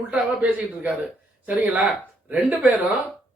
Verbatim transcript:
உல்டாவா பேசிக்கிட்டு இருக்காரு. சரிங்களா? ரெண்டு பேரும்